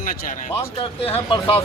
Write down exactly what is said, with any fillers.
मांग करते हैं प्रशासन